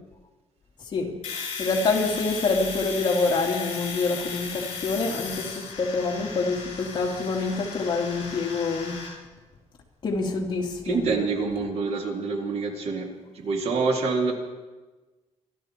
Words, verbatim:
Sì, in realtà il mio sogno sarebbe quello di lavorare nel mondo della comunicazione, anche se sto trovando un po' di difficoltà ultimamente a trovare un impiego che mi Che soddisfi. intendi con mondo della, so- della comunicazione? Tipo i social?